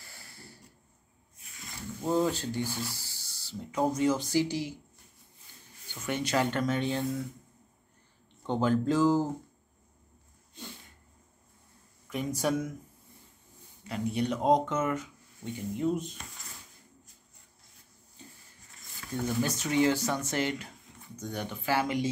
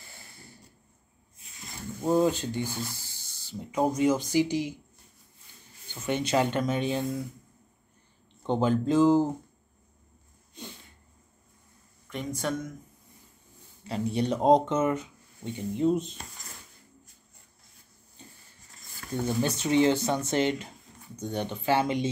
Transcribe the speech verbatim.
Watch, this is my top view of city. So French Ultramarine, Cobalt Blue, Crimson and Yellow Ochre we can use. This is a Mysterious Sunset. These are the family.